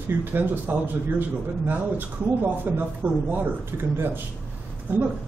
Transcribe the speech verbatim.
a few tens of thousands of years ago, but now it's cooled off enough for water to condense. And look,